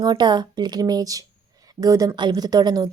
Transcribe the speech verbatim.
ഇങ്ങോട്ടാ പിൽഗ്രിമേജ്. ഗൗതം അത്ഭുതത്തോടെ നോക്കി.